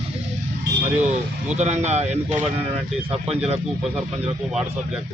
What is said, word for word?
మరియు నూతనంగా ఎన్నుకోబడినటువంటి సర్పంచులకు ఉప సర్పంచులకు వార్డు సభ్యులకు